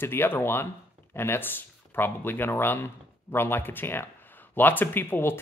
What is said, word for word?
to the other one, and that's probably going to run run like a champ. Lots of people will